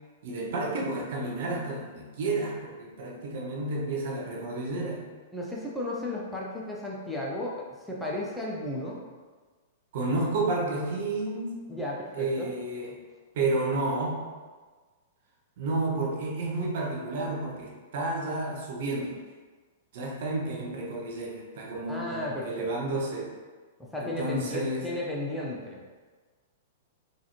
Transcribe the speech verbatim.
Y del parque podés caminar hasta donde quieras, porque prácticamente empieza la precordillera. No sé si conocen los parques de Santiago, ¿se parece a alguno? Conozco Parque Higgins, Ya, perfecto. eh, pero no, no, porque es muy particular, porque está ya subiendo, ya está en, en precordillera, está Ah, como perfecto. elevándose. O sea, tiene pendiente, tiene Entonces, pendiente.